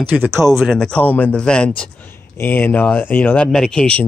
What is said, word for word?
through the COVID and the coma and the vent, and uh, you know, that medication